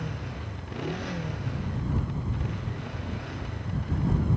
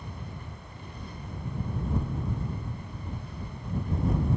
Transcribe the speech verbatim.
(no speech)